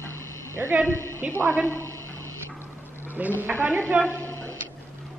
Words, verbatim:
You're good. Keep walking. Lean back on your tush.